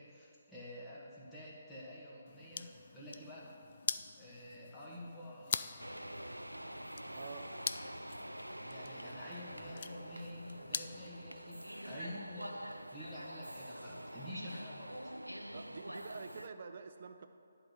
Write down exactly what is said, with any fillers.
آه في بدايه اي اغنيه يقول لك ايه بقى؟ آه ايوه اه يعني يعني اي اغنيه اي اغنيه يجي بدايه فيها يجي لك ايه؟ ايوه ويجي يعمل لك كده، فدي شغاله برضه. اه دي دي بقى كده يبقى ده اسلام